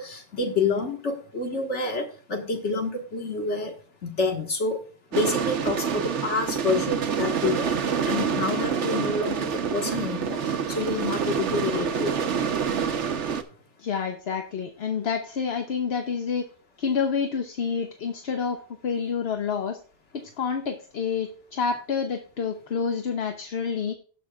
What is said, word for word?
They belong to who you were, but they belong to who you were then. So basically, it talks about the past version that you were, and now that you are no longer that person anymore, so you're not able to relate to it. Yeah, exactly. And that's a, I think that is a kinder way to see it instead of failure or loss. It's context, a chapter that uh, closed naturally